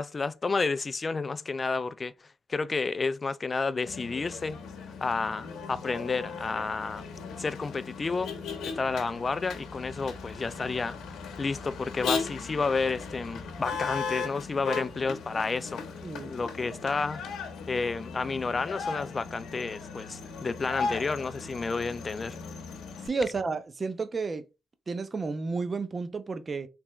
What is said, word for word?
las, las toma de decisiones más que nada, porque creo que es más que nada decidirse a aprender a ser competitivo, estar a la vanguardia, y con eso pues ya estaría listo, porque va, sí, sí va a haber este, vacantes, ¿no? Sí va a haber empleos para eso. Lo que está eh, aminorando son las vacantes pues del plan anterior, no sé si me doy a entender. Sí, o sea, siento que tienes como un muy buen punto porque